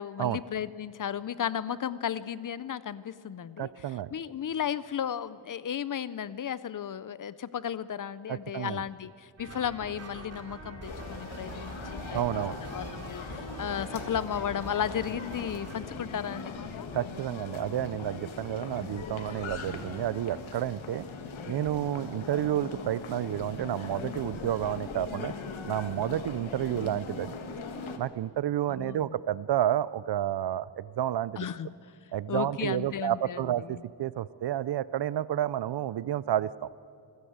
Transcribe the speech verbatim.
మళ్ళీ అవును. ప్రయత్నించారు. మీకు ఆ నమ్మకం కలిగింది అని నాకనిపిస్తుందండి. ఖచ్చితంగా అండి. మీ మీ లైఫ్‌లో ఏ ఏమైందండి అసలు చెప్పగలుగుతారా అండి? అంటే ఖచ్చితంగా అండి. అలాంటి విఫలమై మళ్ళీ నమ్మకం తెచ్చుకొని ప్రయత్నించి ప్రయత్నించిన అవునవును. తర్వాత మీరు ఆహ్, సఫలం అవ్వడం అలా జరిగింది పంచుకుంటారా అండి మాతో? ఖచ్చితంగా అండి. అదే అండి ఇందాక చెప్పాను గదా! నా జీవితంలోనే ఇలా జరిగింది. అది ఎక్కడంటే నేను ఇంటర్వ్యూలకి ప్రయత్నాలు చేయడం అంటే నా మొదటి ఉద్యోగం అని కాకుండా నా మొదటి ఇంటర్వ్యూ లాంటిదది. నాకు ఇంటర్వ్యూ అనేది ఒక పెద్ద ఒక ఎగ్జామ్ లాంటిదిప్పుడు. Exam okay. అంటే ఏదో అంతే. అంతే పేపర్‌లు అండి. రాసేసి ఇచ్చేసొస్తే అది ఎక్కడైనా కూడా మనం విజయం సాధిస్తాం.